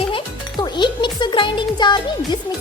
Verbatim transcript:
हैं तो एक मिक्सर ग्राइंडिंग जार में जिस